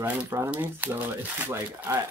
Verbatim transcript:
right in front of me, so it's like I